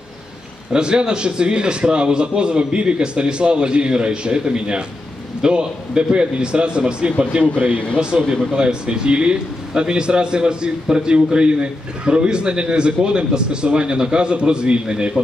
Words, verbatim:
Розглянувши цивільну справу за позовом Бібіка Станіслава Владимировича, це мене, до ДП Адміністрації морських портів України в особі Миколаївської філії Адміністрації морських портів України про визнання незаконним та скасування наказу про звільнення.